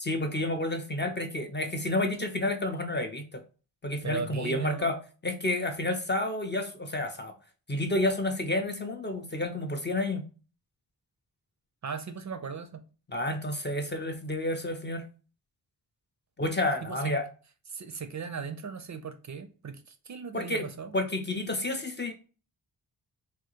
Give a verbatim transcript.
Sí, porque yo me acuerdo el final, pero es que, no, es que si no me has dicho el final es que a lo mejor no lo habéis visto. Porque el No final es lo como vi, bien marcado. weón. Es que al final Sao y Yasu, o sea, Sao, Kirito y Asuna se quedan en ese mundo, se quedan como por cien años. Ah, sí, pues sí me acuerdo de eso. Ah, entonces ese debe haber sido el final. Pucha, Sí, pues no, se, mira. se, se quedan adentro, no sé por qué. Porque, ¿qué, qué es lo que ahí le Porque, pasó? porque Kirito sí o sí sí.